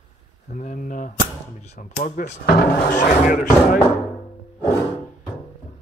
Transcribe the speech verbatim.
And then uh, let me just unplug this. I'll show you the other side.